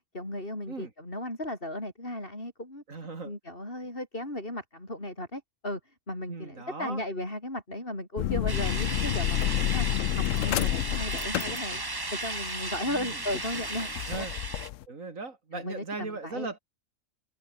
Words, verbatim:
Kiểu, người yêu mình thì, Ừm. kiểu, nấu ăn rất là dở này, thứ hai là anh ấy cũng, ừm, kiểu, hơi hơi kém về cái mặt cảm thụ nghệ thuật ấy. Ừ, mà mình thì Ừm, lại rất là đó. nhạy về hai cái mặt đấy mà mình cũng chưa bao giờ nghĩ cái việc mà mình muốn, a, học một cái người để trao dồi cái hai cái này để cho mình giỏi hơn. Ừ, công nhận nha. Đấy, đúng rồi đó. Kiểu, Bạn mình nhận nói chung ra là như mình vậy rất là